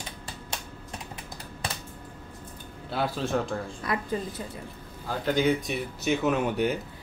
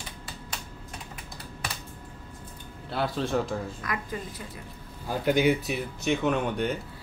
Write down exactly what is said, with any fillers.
এটা আটচল্লিশ হাজার টাকা। আটচল্লিশ হাজার। আরেকটা দেখে দিচ্ছি চেকনের মধ্যে